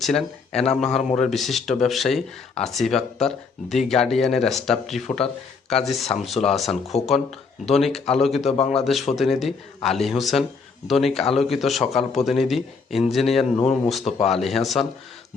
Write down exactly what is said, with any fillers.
ছিলেন এনাম নাহার মোড়ের বিশিষ্ট ব্যবসায়ী আসিফ আক্তার, দি গার্ডিয়ানের স্টাফ রিপোর্টার কাজী শামসুল আহসান খোকন, দৈনিক আলোকিত বাংলাদেশ প্রতিনিধি আলী হোসেন, দৈনিক আলোকিত সকাল প্রতিনিধি ইঞ্জিনিয়ার নূর মুস্তফা আলী হাসান,